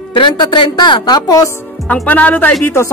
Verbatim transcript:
thirty thirty. Tapos, ang panalo tayo dito,